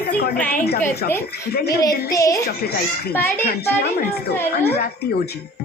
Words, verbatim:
Prank అయితే మీరైతే పడి పడి నవ్వుతారు.